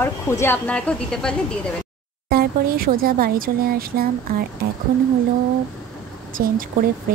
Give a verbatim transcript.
আর খুঁজে আপনারা কেউ দিতে পারলে দিয়ে দেবেন। তারপরে সোজা বাড়ি চলে আসলাম আর এখন হলো চেঞ্জ করে